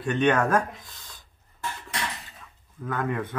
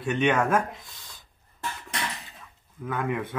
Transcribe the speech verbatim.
खेलिआएका नानीहरूसँग